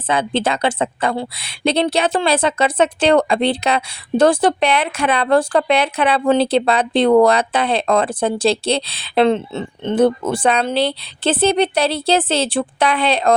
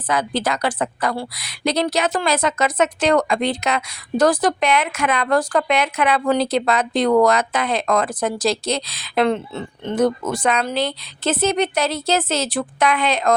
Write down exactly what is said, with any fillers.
साथ विदा कर सकता हूँ, लेकिन क्या तुम ऐसा कर सकते हो? अबीर का दोस्तों पैर खराब है, उसका पैर खराब होने के बाद भी वो आता है और संजय के सामने किसी भी तरीके से झुकता है और